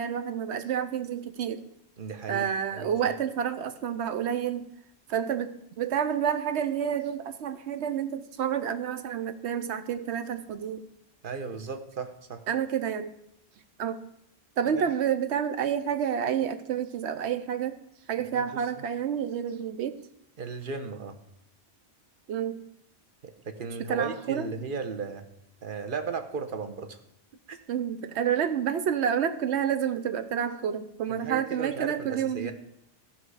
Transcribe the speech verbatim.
الواحد ما بقاش بيعرف ينزل كتير. دي ف... حقيقة أيوة. ووقت الفراغ اصلا بقى قليل. فانت بت... بتعمل بقى الحاجة اللي هي دوب اسهل حاجة، ان انت تتفرج قبل مثلا ما تنام ساعتين ثلاثة الفاضيين. أيوة بالظبط، صح صح. انا كده يعني. اه. طب انت ماشي. ب... بتعمل اي حاجة، اي اكتيفيتيز او اي حاجة حاجة فيها بص، حركة يعني غير البيت؟ الجيم اه. مم. مش لكن بتلعب هوايتي اللي كورة؟ هي ال آه لا، بلعب كورة طبعا برضه. مم. الأولاد، بحس إن الأولاد كلها لازم بتبقى بتلعب كورة في هي مرحلة كده ما مش كده عارف كل يوم. الأساسيات.